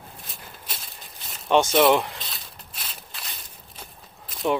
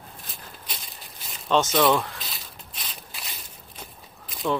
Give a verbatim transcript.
Also, over